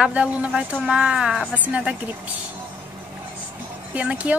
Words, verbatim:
A Luna vai tomar a vacina da gripe. Pena que eu